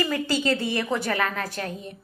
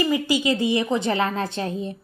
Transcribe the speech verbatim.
मिट्टी के दिए को जलाना चाहिए।